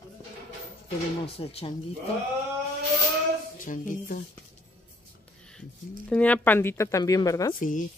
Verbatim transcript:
Tenemos el changuito. Changuito. Uh-huh. Tenía pandita también, ¿verdad? Sí.